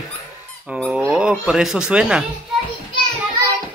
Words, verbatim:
Oh, por eso suena.